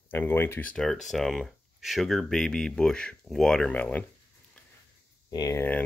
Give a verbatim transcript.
I'm going to start some Sugar Baby Bush watermelon. And